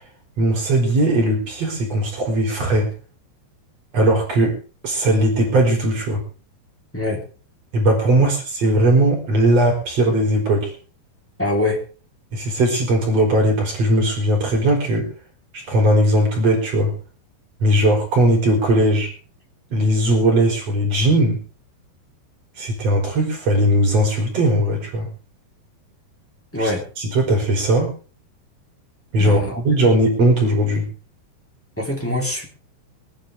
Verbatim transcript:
On s'habillait et le pire, c'est qu'on se trouvait frais. Alors que ça l'était pas du tout, tu vois. Ouais. Et bah pour moi, ça, c'est vraiment la pire des époques. Ah ouais. Et c'est celle-ci dont on doit parler parce que je me souviens très bien que, je te prends un exemple tout bête, tu vois. Mais genre, quand on était au collège, les ourlets sur les jeans, c'était un truc, fallait nous insulter en vrai, tu vois. Je sais pas Ouais. si toi t'as fait ça, mais genre, en Non. fait, j'en ai honte aujourd'hui. En fait, moi, je suis